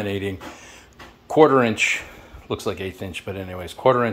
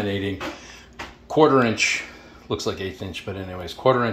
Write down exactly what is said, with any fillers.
Quarter inch, looks like eighth inch, but anyways, quarter inch